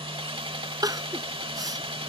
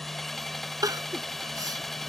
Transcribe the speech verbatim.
(no speech)